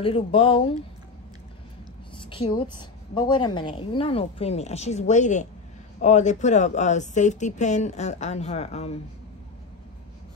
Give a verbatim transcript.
Little bow. It's cute. But wait a minute. You're not no preemie. And she's waiting. Or they put a, a safety pin on her um